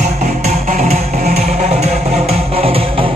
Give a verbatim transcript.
(no speech)